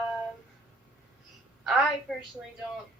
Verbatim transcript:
Um, I personally don't